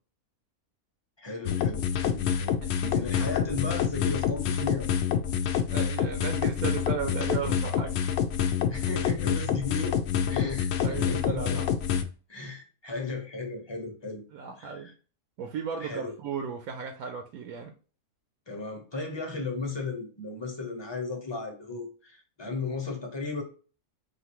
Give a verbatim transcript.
حلو حلو. يعني الحياة تتبقى زي كده خلاص مش هي. يعني ناس لسه بتلعب رياضة أو حاجة. ناس كتير. طيب انت لا لا. حلو حلو حلو حلو. لا حلو. وفي برضه حلو. كارفور وفي حاجات حلوة كتير يعني. تمام. طيب يا اخي، لو مثلا لو مثلا عايز اطلع اللي هو، لانه مصر تقريبا